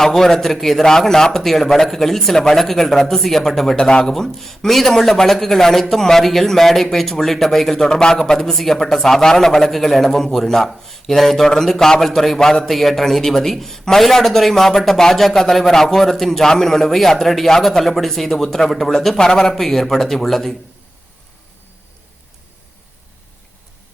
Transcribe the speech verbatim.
அகோரத்திற்கு எதிராக நாற்பத்தி ஏழு வழக்குகளில் சில வழக்குகள் ரத்து செய்யப்பட்டு விட்டதாகவும் மீதமுள்ள வழக்குகள் அனைத்தும் மறியல், மேடை பேச்சு உள்ளிட்டவைகள் தொடர்பாக பதிவு செய்யப்பட்ட சாதாரண வழக்குகள் எனவும் கூறினார். இதனைத் தொடர்ந்து காவல்துறை வாதத்தை ஏற்ற நீதிபதி மயிலாடுதுறை மாவட்ட பாஜக தலைவர் அகோரத்தின் ஜாமீன் மனுவை அதிரடியாக தள்ளுபடி செய்து உத்தரவிட்டுள்ளது பரபரப்பை ஏற்படுத்தியுள்ளது.